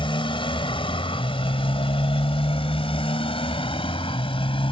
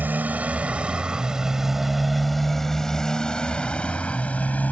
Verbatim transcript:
(no speech)